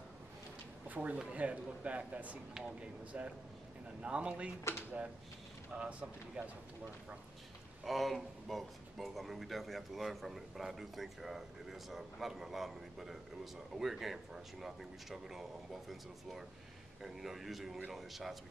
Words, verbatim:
Before we look ahead, look back, that Seton Hall game, was that an anomaly? Was that uh, something you guys have to learn from? Um, both, both. I mean, we definitely have to learn from it, but I do think uh, it is uh, not an anomaly, but a, it was a, a weird game for us. You know, I think we struggled on, on both ends of the floor, and you know, usually when we don't hit shots, we